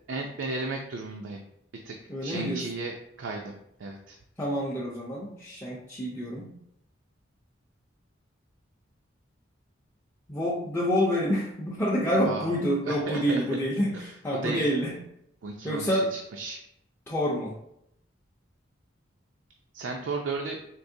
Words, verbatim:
Ant-Man elemek durumundayım. Bir tık Öyle mi diyorsun? Shang-Chi'ye kaydım. Evet. Tamamdır o zaman. Shang-Chi diyorum. Wo- The Wolverine. Bu arada galiba Wow. buydu. Yok bu değil, bu değil. Bu Ha bu değil. değildi. Bu iki bin on ikide Yoksa çıkmış. Thor mu? Sen Thor dördü